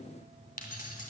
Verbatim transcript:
(no speech)